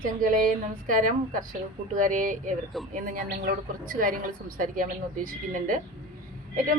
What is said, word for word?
ചെങ്കളെ നമസ്കാരം. കർഷക കൂട്ടുകാരെ ഏവർക്കും ഇന്ന് ഞാൻ നിങ്ങളോട് കുറച്ച് കാര്യങ്ങൾ സംസാരിക്കാമെന്ന് ഉദ്ദേശിക്കുന്നുണ്ട്. ഏറ്റവും